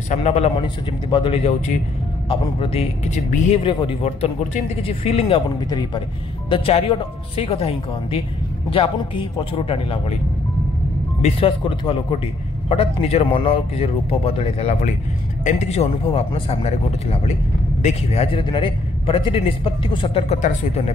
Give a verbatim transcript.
सामना वाला मनुष्य जमी बदली जाऊँगी आपन प्रति किसी बिहेवियर परिवर्तन करमती किसी फिलिंग आपन भीतर ही पारे द चैरियट से कथा ही कहती जे आपन कहीं पछरु टाणिला भली विश्वास करुवा लोकटी हठात निजर मन किसी रूप बदल देला भली एमती किसी अनुभव आपन सामने घटुला भली देखिए आज दिन में प्रतिटी निष्पत्ति को सतर्कतार सहित